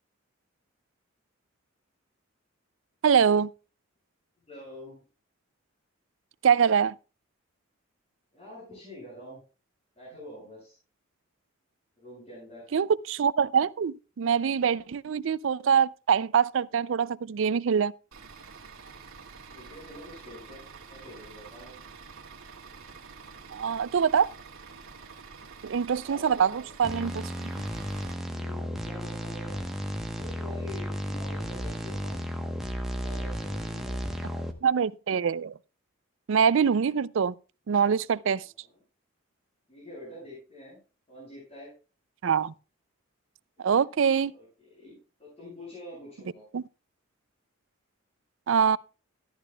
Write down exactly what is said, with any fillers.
Hello. Hello. क्या कर रहा है? यार कुछ नहीं कर रहा हूँ। बैठा हुआ हूँ बस रूम के अंदर। क्यों, कुछ शो करता है? मैं भी बैठी हुई थी, सोचा टाइम पास करते हैं, थोड़ा सा कुछ गेम ही खेल लें। ठीक है चलो कुछ खेलते हैं। क्या खेलेंगे बताओ। आ, तू बता। इंटरेस्टिंग सा बता, कुछ फन इंटरेस्टिंग। अह, चलो तुम्हारी नॉलेज तो बहुत ही है ना। पता है तुम्हें कुछ ना कुछ। हाँ बेटे, मैं भी लूंगी फिर तो नॉलेज का टेस्ट। हाँ ठीक है बेटा देखते हैं कौन जीतता है। हाँ। ओके। ओके तो तुम पूछो मैं पूछूंगा। देखते हैं। आ,